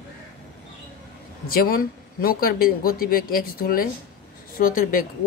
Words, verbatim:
যেমন নৌকার গতিবেগ এক্স ধরলে স্রোতের বেগ